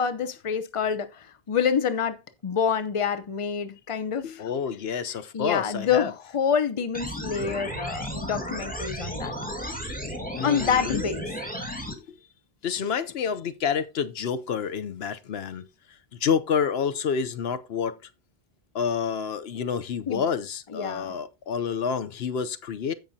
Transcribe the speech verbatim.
About this phrase called villains are not born, they are made, kind of. Oh, yes, of Yeah, course, I the have. whole Demon Slayer uh, documentary is on that, on that base. This reminds me of the character Joker in Batman. Joker also is not what uh you know he He, was yeah, uh all along. He was created